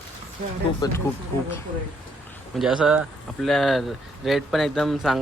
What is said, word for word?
खूपच खूप खूप म्हणजे असं आपल्या रेट पण एकदम चांगला